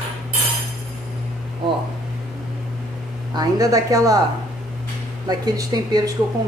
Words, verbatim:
Ó, ainda daquela, daqueles temperos que eu comprei.